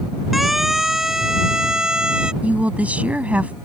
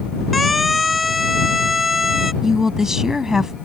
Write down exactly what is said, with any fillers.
You will this year have